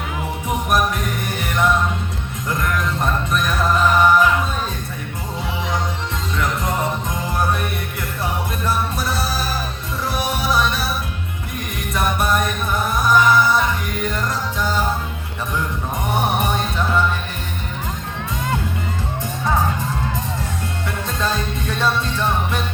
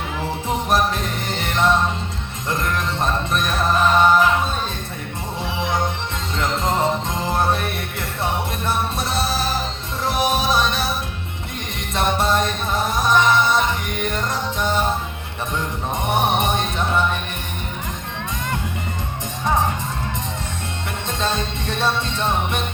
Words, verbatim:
ทุกวันนี้ลำเรื่องภรรยาไม่ใช่กลัวเรื่องครอบครัวให้เกียรติเขาเป็นธรรมดารอหน่อยนะพี่จะไปหาที่รักจ้าอย่าเพิ่งน้อยใจเป็นจังใดที่ก็ยังที่เจ้าเป็น